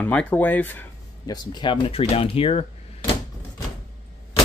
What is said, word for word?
Microwave. You have some cabinetry down here.